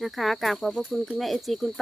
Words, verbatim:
นะคะกราบขอบพระคุณคุณแม่เอฟซีคุณ